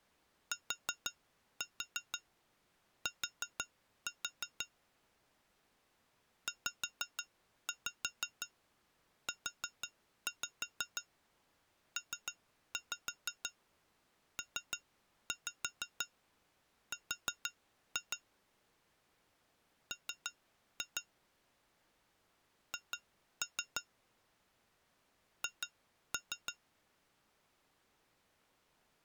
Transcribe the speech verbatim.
(no speech)